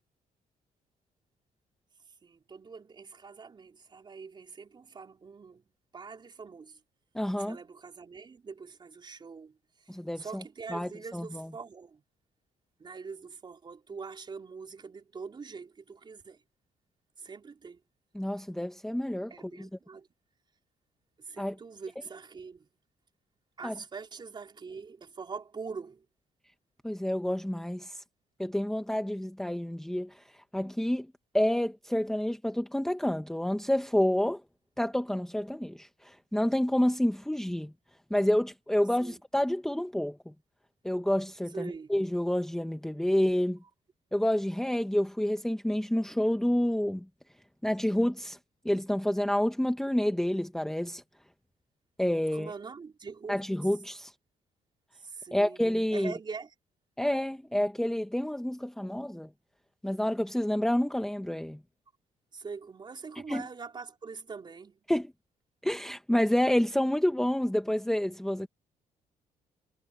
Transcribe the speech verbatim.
Sim, todo ano tem esse casamento, sabe? Aí vem sempre um, fam- um padre famoso. Aham. Celebra o casamento, depois faz o show. Nossa, deve ser Só um que tem as baita ilhas São do João. forró. Na Ilhas do Forró, tu acha música de todo jeito que tu quiser. Sempre tem. Nossa, deve ser a melhor É bem coisa. animado. Se tu vê Aqui, aqui, as aqui, festas daqui é forró puro. pois é, eu gosto mais. Eu tenho vontade de visitar aí um dia. Aqui é sertanejo pra tudo quanto é canto. Onde você for, tá tocando um sertanejo. Não tem como assim fugir. Mas eu, tipo, eu gosto de Sim, escutar de tudo um pouco. Eu gosto de sei. sertanejo, eu gosto de M P B, eu gosto de reggae. Eu fui recentemente no show do Nat Roots. E eles estão fazendo a última turnê deles, parece. Como é o nome? De Nat Roots? Roots. É Sim. É aquele. reggae, é? É, é aquele. Tem umas músicas famosas, mas na hora que eu preciso lembrar, eu nunca lembro. É. Sei como é. Eu sei como é, eu já passo por isso também. Mas é, eles são muito bons. Depois, se se você